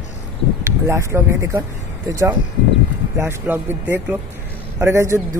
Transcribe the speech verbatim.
Last vlog नहीं देखा तो जाओ लास्ट व्लॉग भी देख लो। और अगर जो